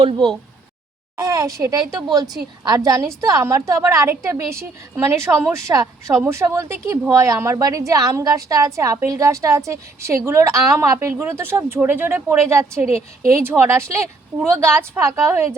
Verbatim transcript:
বলবো। হ্যাঁ সেটাই তো বলছি। আর জানিস তো আমার তো আবার আরেকটা বেশি মানে সমস্যা সমস্যা বলতে কি ভয়, আমার বাড়ির যে আম গাছটা আছে আপেল গাছটা আছে সেগুলোর আম আপেলগুলো তো সব ঝরে ঝরে পড়ে যাচ্ছে রে। এই ঝড় আসলে পুরো গাছ ফাঁকা হয়ে